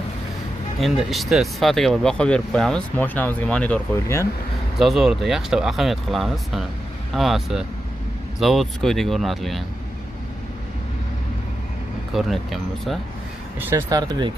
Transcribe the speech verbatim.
Endi ishda sifatiga bir baho berib qo'yamiz. Mashinamizga monitor qo'yilgan. Zazorda yaxshilab ahamiyat qilamiz. Mana hammasi zavodskoydek o'rnatilgan. Ko'rinayotgan bo'lsa, ishlash tartibiga